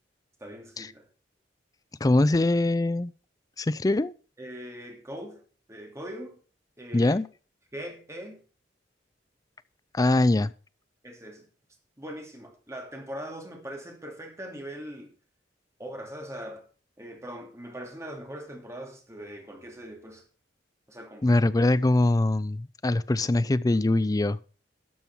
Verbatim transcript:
Está bien escrita. ¿Cómo se, se escribe? Eh, code, de código. ¿Ya? Eh, G E Ah, ya. S S. Buenísima. La temporada dos me parece perfecta a nivel obra, ¿sabes? O sea, eh, perdón, me parece una de las mejores temporadas este, de cualquier serie, pues. O sea, como... Me recuerda como a los personajes de Yu-Gi-Oh!